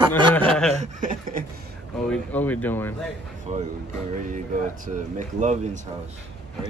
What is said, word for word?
What we what we doing? So we're ready to go to McLovin's house. Right?